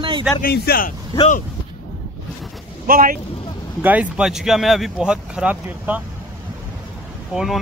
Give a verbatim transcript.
नहीं इधर कहीं से हो वो भाई। गाइस बच गया मैं, अभी बहुत खराब गिर था, फोन